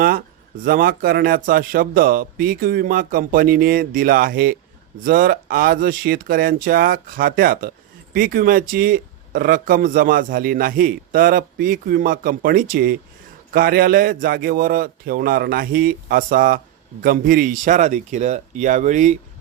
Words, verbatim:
जमा करण्याचा शब्द पीक विमा कंपनीने दिला आहे। जर आज शेतकऱ्यांच्या खात्यात पीक विम्याची रक्कम जमा झाली नाही तर पीक विमा कंपनीचे कार्यालय जागेवर ठेवणार नाही असा गंभीर इशारा देखील यावेळी